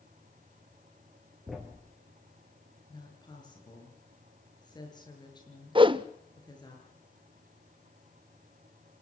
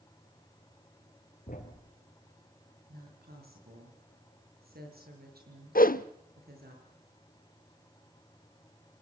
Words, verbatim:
Not possible, said Sir Richmond, because I